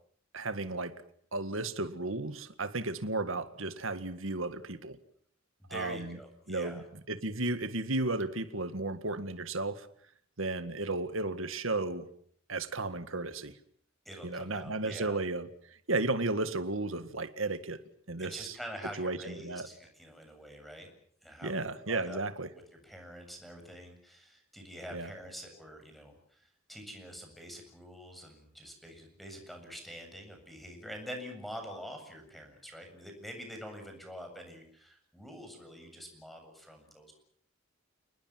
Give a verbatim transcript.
having like a list of rules. I think it's more about just how you view other people. There you Um, go. you know, Yeah. if you view if you view other people as more important than yourself, then it'll it'll just show as common courtesy. It'll You know, come not out. not Yeah. necessarily a yeah, you don't need a list of rules of like etiquette in It's just this kinda how you're situation and raised, that. you know, in a way, right? And how you were Yeah, yeah, brought up exactly. with your parents and everything. Did you have Yeah. parents that were, you know, teaching us some basic rules and just basic basic understanding of behavior? And then you model off your parents, right? Th maybe they don't even draw up any rules really, you just model from those